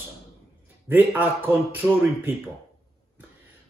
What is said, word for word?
They are controlling people.